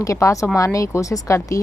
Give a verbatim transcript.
के पास वो मारने की कोशिश करती है।